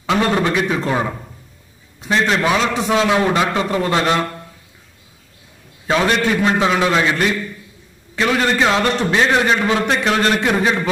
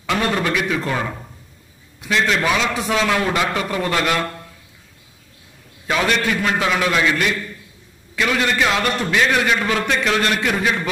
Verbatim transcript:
ಅನ್ನೋದ್ರ ಬಗ್ಗೆ ತಿಳ್ಕೊಳ್ಳೋಣ. ಸ್ನೇಹಿತರೆ, ಬಹಳಷ್ಟು ಸಲ ನಾವು ಡಾಕ್ಟರ್ ಹತ್ರ ಹೋದಾಗ ಯಾವುದೇ ಟ್ರೀಟ್ಮೆಂಟ್ ತಗೊಂಡೋದಾಗಿರ್ಲಿ, ಕೆಲವು ಜನಕ್ಕೆ ಆದಷ್ಟು ಬೇಗ ರಿಸಲ್ಟ್ ಬರುತ್ತೆ, ಕೆಲವು ಜನಕ್ಕೆ ರಿಸಲ್ಟ್